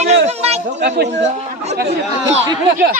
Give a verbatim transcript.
Aku.